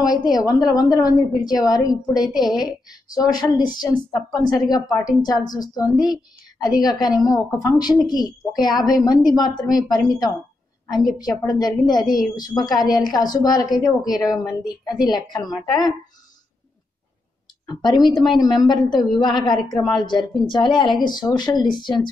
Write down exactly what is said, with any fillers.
అయితే వందల వందల మందిని పిలిచేవారు. ఇప్పుడైతే సోషల్ డిస్టెన్స్ తప్పనిసరిగా పాటించాల్సి వస్తుంది. అదిగా కానేమో ఒక ఫంక్షన్కి ఒక యాభై మంది మాత్రమే పరిమితం అని చెప్పి చెప్పడం జరిగింది. అది శుభకార్యాలకి, అశుభాలకైతే ఒక ఇరవై మంది, అది లెక్క అనమాట. పరిమితమైన మెంబర్లతో వివాహ కార్యక్రమాలు జరిపించాలి. అలాగే సోషల్ డిస్టెన్స్